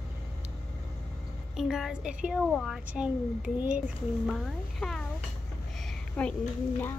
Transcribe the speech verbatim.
And guys, if you're watching, this is my house right now.